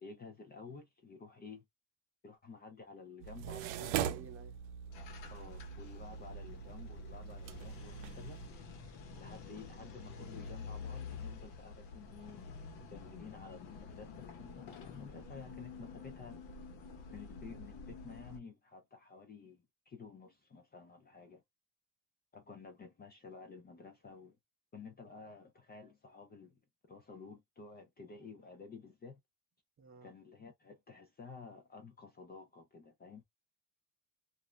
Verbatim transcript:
بيجهز الأول يروح إيه، يروح معدّي على اللي جنبه أيوه، أيوه. آه، واللي بعده على اللي جنبه واللي بعده على اللي جنبه وهكذا، لحد إيه، لحد ما كله يجمّع بعض ونفضل بقى رايحين إيه، مكمّلين على المدرسة. المدرسة يعني كانت مسافتها من البي من بيتنا يعني ح بتاع حوالي كيلو ونُص مثلًا والّا حاجة، فكنا بنتمشى بقى للمدرسة و وإن أنت بقى تخيّل صحاب الدراسة دول بتوع ابتدائي وإعدادي بالذات، آه. كان اللي هي ت تحسّها أنقى صداقة كده فاهم؟